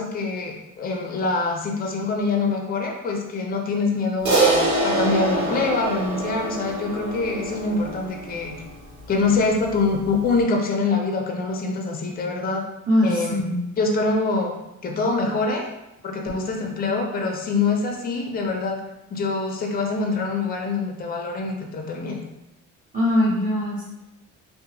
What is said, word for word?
que eh, la situación con ella no mejore, pues que no tienes miedo a, a cambiar de empleo, a renunciar. O sea, yo creo que eso es lo importante, que, que no sea esta tu, tu única opción en la vida, o que no lo sientas así, de verdad. Ah, eh, sí. Yo espero que todo mejore porque te gusta ese empleo, pero si no es así, de verdad, yo sé que vas a encontrar un lugar en donde te valoren y te traten bien. Ay, gracias.